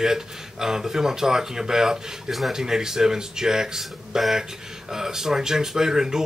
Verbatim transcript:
Uh, the film I'm talking about is nineteen eighty-seven's Jack's Back, uh, starring James Spader and Dwayne